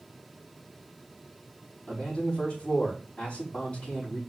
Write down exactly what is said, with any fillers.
Abandon the first floor. Acid bombs can't reach.